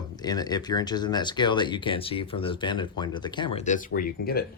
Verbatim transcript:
In, if you're interested in that scale that you can't see from the vantage point of the camera, that's where you can get it.